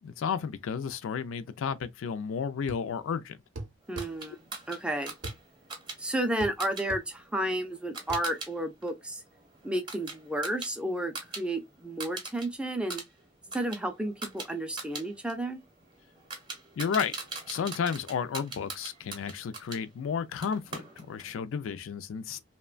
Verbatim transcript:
It's often because the story made the topic feel more real or urgent. Hmm. Okay. So then, are there times when art or books make things worse or create more tension and instead of helping people understand each other? You're right. Sometimes art or books can actually create more conflict or show divisions in,